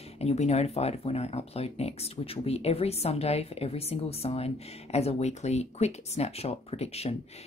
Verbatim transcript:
and you'll be notified of when I upload next, which will be every Sunday for every single sign as a weekly quick snapshot prediction.